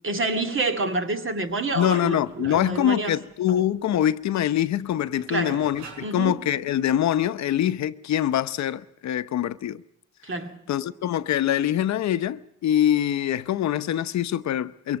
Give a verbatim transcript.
¿Ella elige convertirse en demonio o No, no, el- no. No los es como que demonios? tú como víctima eliges convertirte en Claro. demonio, es como Ujú. que el demonio elige quién va a ser eh, convertido. Claro. Entonces como que la eligen a ella y es como una escena así súper... El